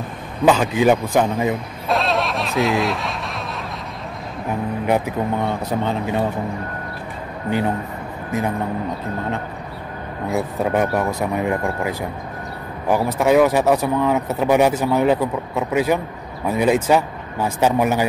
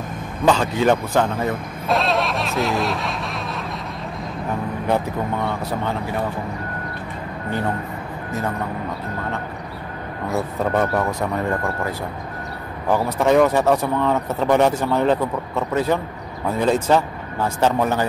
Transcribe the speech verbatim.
Mahagila po sana ngayon. Kasi ang dati kong mga kasamahan ang ginawa kong ninong, ninang ng aking mga anak. Nagtatrabaho pa ako sa Manila Corporation. O, kumusta kayo? Shout out sa mga nagtatrabaho dati sa Manila Corporation, Manila Itza, na Star Mall na ngayon.